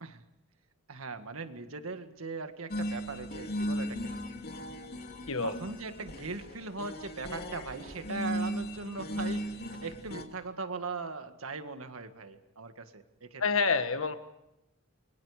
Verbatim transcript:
হ্যাঁ, মানে নিজেদের যে আরকি একটা ব্যাপারে যে কি বলে এটাকে? কি বল? তখন যে একটা গিল্ট ফিল হওয়ার যে ব্যাপারটা ভাই, সেটা এড়ানোর জন্য ভাই একটু মিথ্যা কথা বলা যায় মনে হয় ভাই, আমার কাছে হ্যাঁ, এক্ষেত্রে। হ্যাঁ এবং